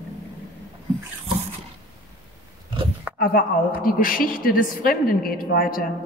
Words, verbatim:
Aber auch die Geschichte des Fremden geht weiter.